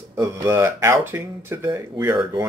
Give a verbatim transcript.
The outing today, we are going